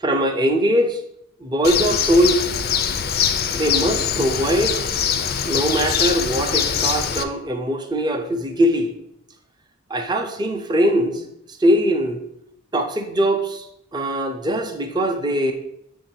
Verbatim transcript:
From a young age, boys are told they must provide no matter what it costs them emotionally or physically. I have seen friends stay in toxic jobs uh, just because they